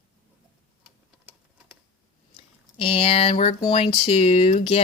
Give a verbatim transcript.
And we're going to get